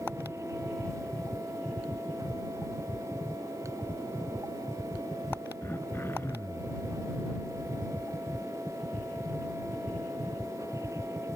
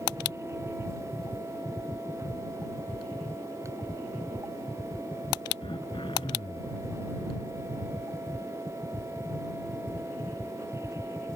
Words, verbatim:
(no speech)